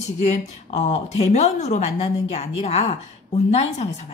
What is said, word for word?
지금 어, 대면으로 만나는 게 아니라 온라인상에서